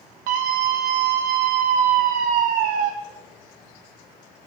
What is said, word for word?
(no speech)